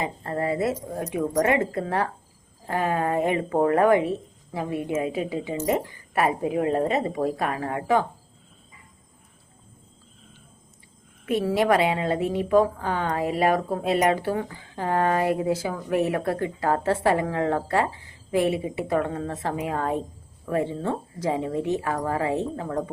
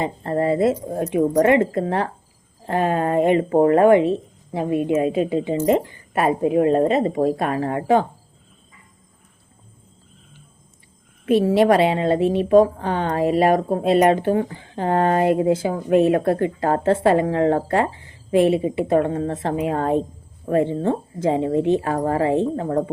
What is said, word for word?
അതായത് ട്യൂബർ എടുക്കുന്ന എളുപ്പമുള്ള വഴി ഞാൻ വീഡിയോ ആയിട്ട് ഇട്ടിട്ടുണ്ട്. താല്പര്യമുള്ളവർ അത് പോയി കാണുക കേട്ടോ. പിന്നെ പറയാനുള്ളത്, ഇനിയിപ്പം എല്ലാവർക്കും എല്ലായിടത്തും ഏകദേശം വെയിലൊക്കെ കിട്ടാത്ത സ്ഥലങ്ങളിലൊക്കെ വെയിൽ കിട്ടി തുടങ്ങുന്ന സമയമായി വരുന്നു. ജനുവരി ആവാറായി. നമ്മുടെ